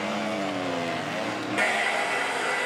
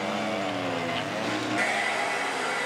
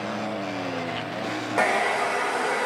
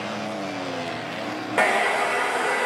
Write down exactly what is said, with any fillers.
(no speech)